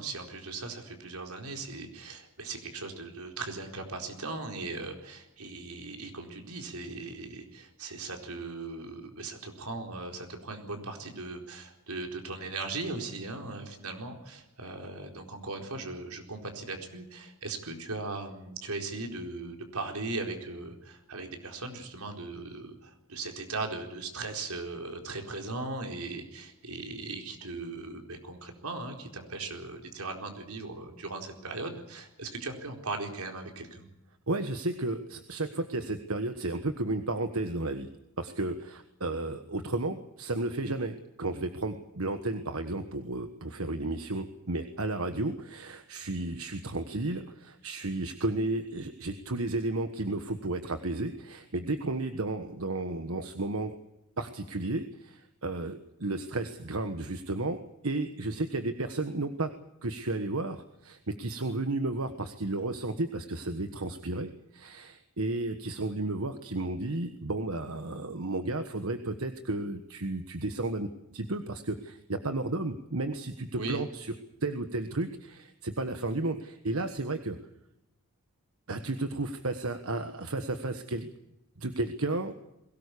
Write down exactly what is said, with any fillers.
Si en plus de ça, ça fait plusieurs années, c'est beh, c'est quelque chose de de très incapacitant et heu et et comme tu le dis, c'est c'est ça te beh, ça te prend, heu, ça te prend une bonne partie de de de ton énergie aussi, hein, heu, finalement. Heu, donc encore une fois, je je compatis là-dessus. Est-ce que tu as, mmh, tu as essayé de de parler avec, heu, avec des personnes justement de de cet état de de stress, heu, très présent et et et qui te beh, concrètement, hein, qui t'empêche, heu, littéralement de vivre, heu, durant cette période. Est-ce que tu as pu en parler quand même avec quelqu'un? Ouais, je sais que ç chaque fois qu'il y a cette période, c'est un peu comme une parenthèse dans la vie. Parce que, heu, autrement, ça me le fait jamais. Quand je vais prendre l'antenne, par exemple, pour, heu, pour faire une émission, mais à la radio, je suis je suis tranquille, je suis je connais, j'ai j'ai tous les éléments qu'il me faut pour être apaisé. Mais dès qu'on est dans dans dans ce moment particulier, heu, le stress grimpe justement et je sais qu'il y a des personnes, non pas que je suis allé voir, mais qui sont venus me voir parce qu'ils le ressentaient, parce que ça devait transpirer et qui sont venus me voir, qui m'ont dit: «Bon, bah, mon gars, faudrait peut-être que tu tu descendes un petit peu parce qu'il y a pas mort d'homme. Même si tu te Oui. plantes sur tel ou tel truc, c'est pas la fin du monde». Et là, c'est vrai que, bah, tu te trouves face à à face à face quel de quelqu'un